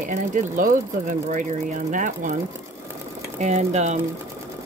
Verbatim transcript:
And I did loads of embroidery on that one. And um,